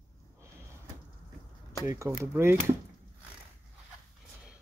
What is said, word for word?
Take off the brake.